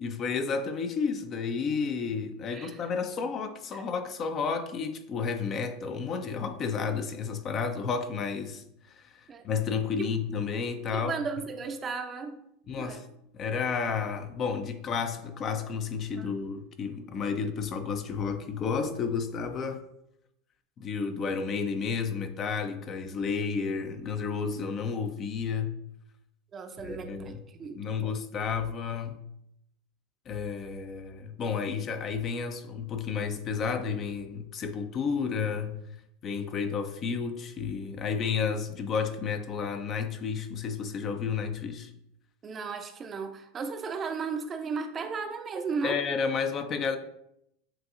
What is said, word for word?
E foi exatamente isso. Daí, aí gostava era só rock, só rock, só rock, e, tipo heavy metal, um monte de rock pesado, assim, essas paradas, o rock mais, mais Que, tranquilinho também e que tal. banda você gostava? Nossa, era, bom, de clássico, clássico no sentido que a maioria do pessoal gosta de rock gosta, eu gostava de, do Iron Maiden mesmo, Metallica, Slayer, Guns N' Roses eu não ouvia, Nossa, Metallica. não gostava. É, bom, aí já aí vem as- um pouquinho mais pesado, aí vem Sepultura, vem Cradle of Filth, aí vem as de Gothic Metal lá, Nightwish, não sei se você já ouviu Nightwish. Não, acho que não. Nossa, você gostava de umas músicas mais pesadas mesmo, não? Era mais uma pegada.